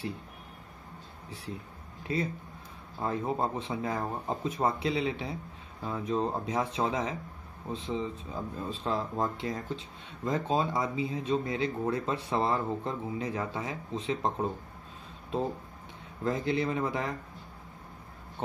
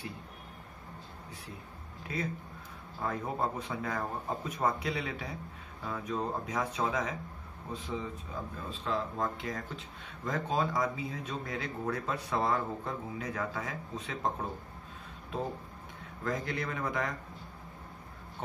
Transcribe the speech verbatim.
इसी ठीक है। आई होप आपको समझ में आया होगा। अब कुछ वाक्य ले लेते हैं। जो अभ्यास चौदह है उस उसका वाक्य है कुछ, वह कौन आदमी है जो मेरे घोड़े पर सवार होकर घूमने जाता है, उसे पकड़ो। तो वह के लिए मैंने बताया